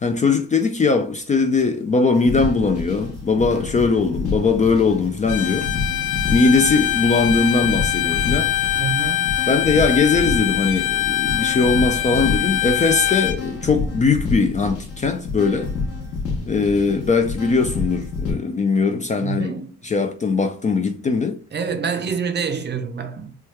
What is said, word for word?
Yani çocuk dedi ki ya işte dedi baba midem bulanıyor. Baba şöyle oldum. Baba böyle oldum falan diyor. Midesi bulandığından bahsediyor falan. Hı hı. Ben de ya gezeriz dedim hani bir şey olmaz falan dedim. Efes'te çok büyük bir antik kent böyle. Ee, belki biliyorsundur bilmiyorum. Sen hani şey yaptın baktın mı gittin mi? Evet ben İzmir'de yaşıyorum ben.